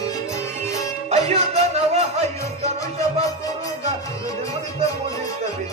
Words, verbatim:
(no speech)